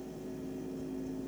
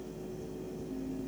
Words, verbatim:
(no speech)